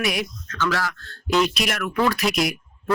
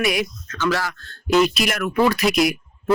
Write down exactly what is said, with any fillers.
আমরা এই টিলার উপর থেকে